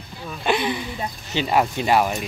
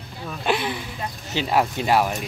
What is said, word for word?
กินเอากินเอาอะไร